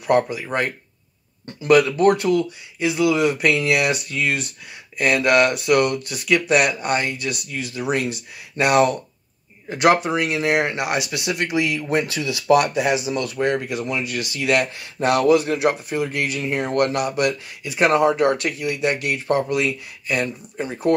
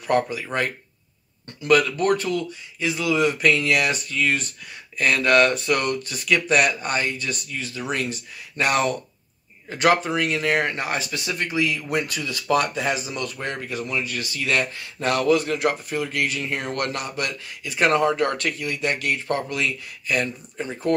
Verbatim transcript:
properly, right? But the bore tool is a little bit of a pain in the ass to use, and uh, so to skip that, I just use the rings. Now, I dropped the ring in there. Now, I specifically went to the spot that has the most wear because I wanted you to see that. Now, I was going to drop the feeler gauge in here and whatnot, but it's kind of hard to articulate that gauge properly and, and record.